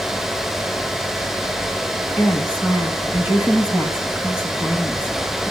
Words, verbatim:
Aaron saw and drew from his house a cross upon himself.